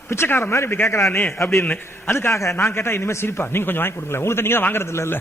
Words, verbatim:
பிச்சைக்கார மாதிரி இப்படி கேட்கறானே அப்படின்னு. அதுக்காக நான் கேட்டா இனிமே சிரிப்பா, நீங்க கொஞ்சம் வாங்கி கொடுங்களேன், உங்களுக்கு நீங்க தான் வாங்குறது இல்ல.